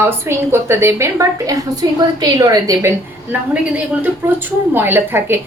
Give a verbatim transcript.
Swing করতে দেবেন, but swing করতে টেইলরে দেবেন, না হলে কিন্তু এগুলোতে প্রচুর ময়লা থাকে।